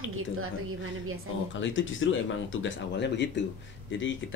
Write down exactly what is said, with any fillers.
gitu, gitu atau gimana biasanya? Oh, kalau itu justru emang tugas awalnya begitu. Jadi kita